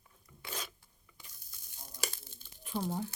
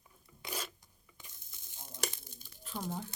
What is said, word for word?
Tamam.